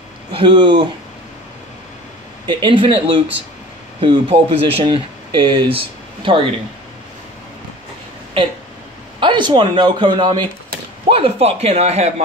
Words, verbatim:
who, infinite Lukes, who pole position is targeting. And I just want to know, Konami, why the fuck can't I have my